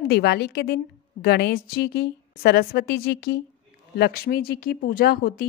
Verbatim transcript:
दिवाली के दिन गणेश जी की, सरस्वती जी की, लक्ष्मी जी की पूजा होती